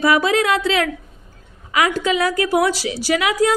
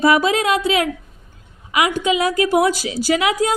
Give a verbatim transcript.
ભાભરે રાત્રે આઠ કલાકે પહોંચે, જેનાથી